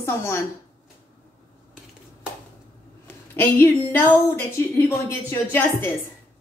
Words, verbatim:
someone. And you know that you, you're going to get your justice.